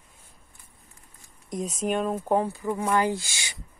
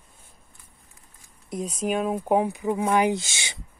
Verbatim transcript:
E assim eu não compro mais